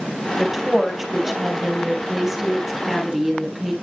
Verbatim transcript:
The torch, which had been replaced in its cavity in the paper